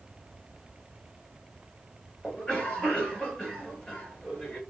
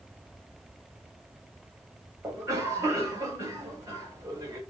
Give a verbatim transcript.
(no speech)